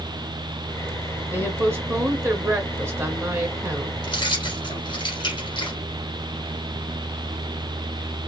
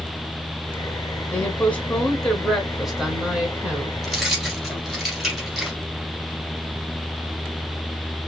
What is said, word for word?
They have postponed their breakfast on my account.